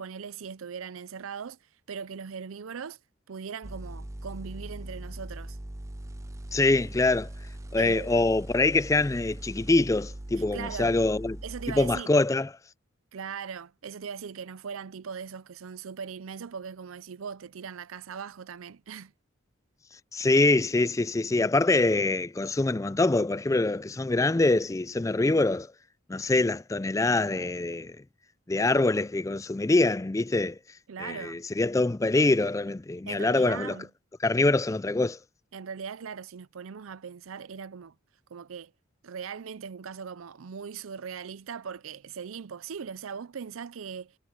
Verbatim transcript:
ponele si estuvieran encerrados, pero que los herbívoros pudieran como convivir entre nosotros. Sí, claro. Eh, o por ahí que sean eh, chiquititos, tipo como sea Claro, algo, bueno, eso te iba a tipo decir. mascota. Claro, eso te iba a decir, que no fueran tipo de esos que son súper inmensos, porque como decís vos, te tiran la casa abajo también. Sí, sí, sí, sí, sí. Aparte eh, consumen un montón, porque por ejemplo los que son grandes y son herbívoros, no sé, las toneladas de, de- de árboles que consumirían, ¿viste? Claro, Eh, sería todo un peligro realmente. Ni en hablar, bueno, los, realidad, los carnívoros son otra cosa. en realidad, claro, si nos ponemos a pensar, era como, como que realmente es un caso como muy surrealista porque sería imposible. O sea, vos pensás que